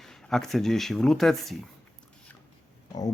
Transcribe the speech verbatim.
Akcja dzieje się w Lutecji.